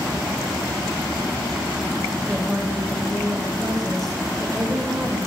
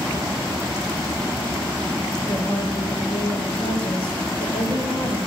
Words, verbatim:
The one in the name of Moses, for everyone